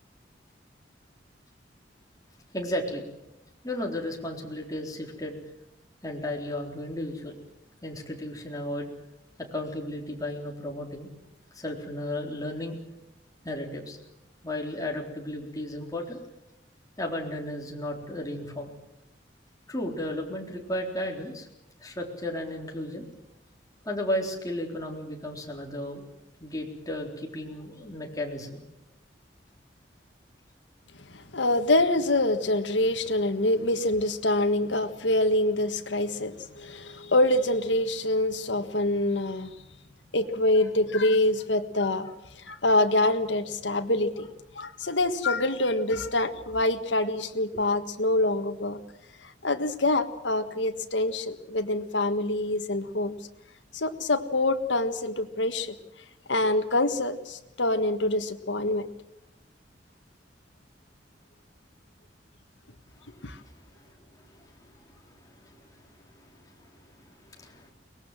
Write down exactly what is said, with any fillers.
Exactly. You know, the responsibility is shifted entirely onto individual. Institution avoid accountability by you know promoting self-learning narratives. While adaptability is important, abandon is not reinformed. True development required guidance, structure, and inclusion. Otherwise, skill economy becomes another gatekeeping mechanism. Uh, there is a generational and mi- misunderstanding of fueling this crisis. Older generations often uh, equate degrees with uh, uh, guaranteed stability. So they struggle to understand why traditional paths no longer work. Uh, this gap uh, creates tension within families and homes. So support turns into pressure and concerns turn into disappointment.